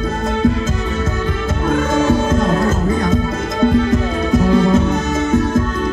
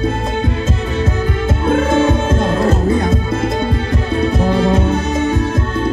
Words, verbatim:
(no speech)